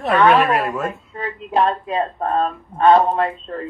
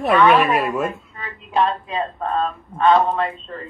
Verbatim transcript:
I really, really would. Make sure you guys get some. I will make sure you